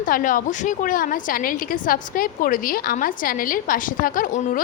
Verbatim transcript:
তাহলে অবশ্যই করে আমার চ্যানেলটিকে সাবস্ক্রাইব করে দিয়ে আমার চ্যানেলের পাশে থাকার অনুরোধ